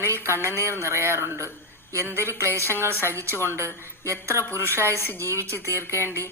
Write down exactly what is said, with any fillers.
കണ്ണുനീർ നിറയാറുണ്ട്. എന്തൊരു ക്ലേശങ്ങൾ സഹിച്ചുകൊണ്ട് എത്ര പുരുഷായുസ് ജീവിച്ചു തീർക്കേണ്ടി